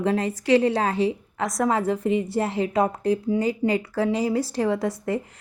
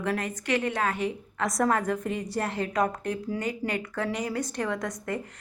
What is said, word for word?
Organise केलेलं आहे. असं माझं फ्रीज जे आहे टॉप टिप नीट नेटकं नेहमीच ठेवत असते.